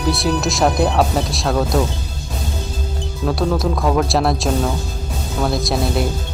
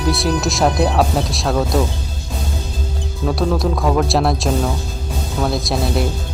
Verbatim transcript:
বিচিন্টুর সাথে আপনাকে স্বাগত। নতুন নতুন খবর জানার জন্য আমাদের চ্যানেলে